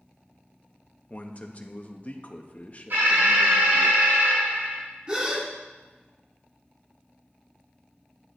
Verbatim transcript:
One tempting little decoy fish.